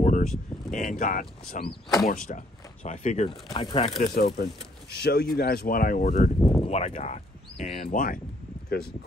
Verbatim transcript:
orders and got some more stuff. So I figured I'd crack this open, show you guys what I ordered, what I got, and why. Because